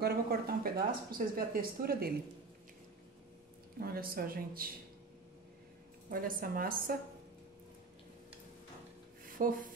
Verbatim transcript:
Agora eu vou cortar um pedaço para vocês verem a textura dele. Olha só, gente. Olha essa massa. Fofa.